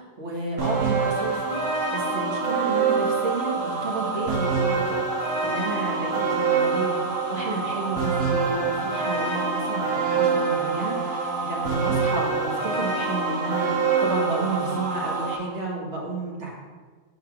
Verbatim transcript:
و اه هو صدفة، بس المشكلة إن أنا نفسيًا مرتبط بإيه مرتبطة إن أنا بقيت حواليه وأحلم حلم مثلًا وأنا في حلويات مثلًا بعد العشا أيام لمّا باصحى وافتكر الحلم إن أنا طبعًا باقوم مفزوعة أول حاجة وباقوم